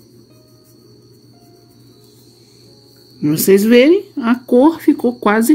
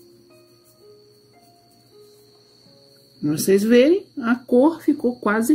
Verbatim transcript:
Vocês verem, a cor ficou quase